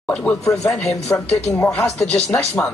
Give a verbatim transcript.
What will prevent him from taking more hostages next month?